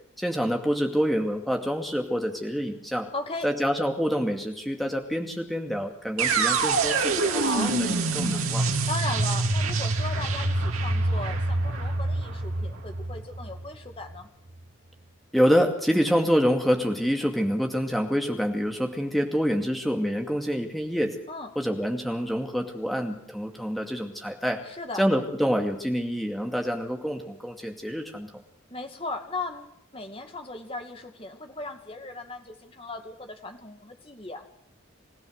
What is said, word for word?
现场呢布置多元文化装饰或者节日影像，再加上互动美食区，大家边吃边聊，感官体验更丰富，体验呢也更难忘。当然了，那如果说大家一起创作象征融合的艺术品，会不会就更有归属感呢？有的集体创作融合主题艺术品能够增强归属感，比如说拼贴多元之树，每人贡献一片叶子，嗯，或者完成融合图案图腾的这种彩带，是的，这样的互动啊有纪念意义，让大家能够共同共建节日传统。没错儿。那每年创作一件艺术品，会不会让节日慢慢就形成了独特的传统和记忆啊？